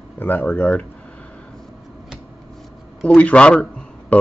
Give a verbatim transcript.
in that regard. Luis Robert.